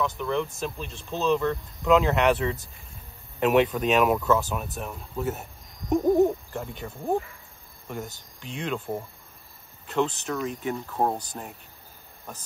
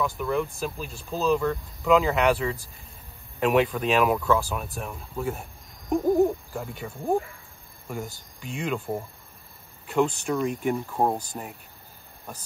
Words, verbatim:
across the road, simply just pull over, put on your hazards, and wait for the animal to cross on its own. Look at that. Ooh, ooh, ooh. Gotta be careful. Ooh. Look at this beautiful Costa Rican coral snake.